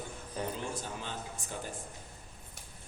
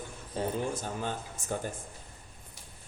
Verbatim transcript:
Toro sama psikotes.